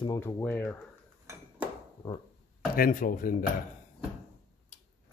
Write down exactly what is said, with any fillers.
amount of wear or end float in the